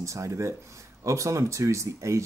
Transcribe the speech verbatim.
inside of it. Option number two is the age